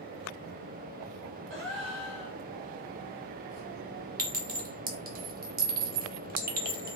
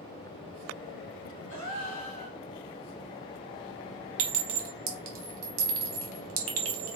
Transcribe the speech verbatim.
(no speech)